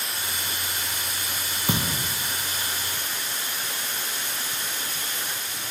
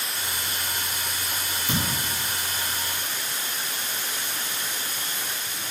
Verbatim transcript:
(no speech)